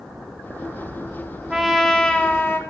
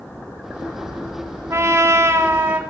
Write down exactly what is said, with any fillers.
(no speech)